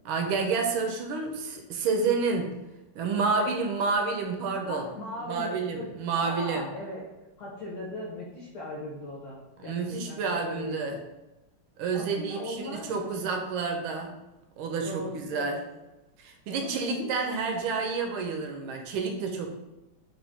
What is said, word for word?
Gel gel sarışınım Sezen'in mavilim mavilim pardon. Mavi. Mavilim mavilim. Evet hatırladım, müthiş bir albümdü o da. Gerçekten müthiş bir albümdü. Özlediğim şimdi çok uzaklarda. O da çok güzel. Bir de Çelik'ten Hercai'ye bayılırım ben. Çelik de çok